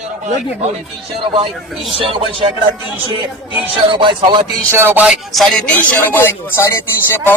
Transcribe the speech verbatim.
तीनशे रुपये तीनशे रुपये शेकडा तीनशे तीनशे रुपये सव्वा तीनशे रुपये साडेतीनशे रुपये साडेतीनशे